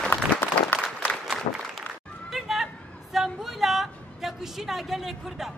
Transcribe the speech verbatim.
Sambula da kushina gele kurda.